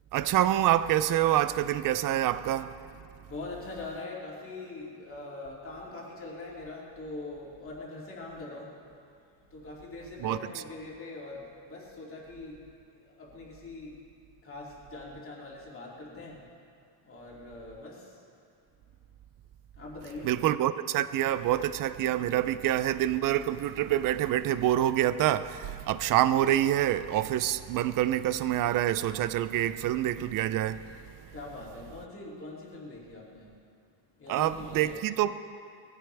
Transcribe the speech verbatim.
अच्छा हूँ। आप कैसे हो? आज का दिन कैसा है आपका? बहुत अच्छा जा रहा है। काफ़ी काम काफ़ी चल रहा है मेरा तो। और मैं घर से काम कर रहा हूँ। तो काफ़ी देर से बहुत बैठे थे अच्छा। मेरे पे और बस सोचा कि अपने किसी खास जान पहचान वाले से बात करते हैं। और अ, बस आप बताइए। बिल्कुल, बहुत अच्छा किया, बहुत अच्छा किया। मेरा भी क्या है, दिन भर कंप्यूटर पे बैठे बैठे बोर हो गया था। अब शाम हो रही है, ऑफिस बंद करने का समय आ रहा है, सोचा चल के एक फिल्म देख लिया जाए। क्या बात है, कौन सी कौन सी फिल्म देखी आपने? या देखी अब कौन है? देखी तो